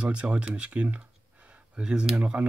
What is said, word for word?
soll es ja heute nicht gehen, weil hier sind ja noch andere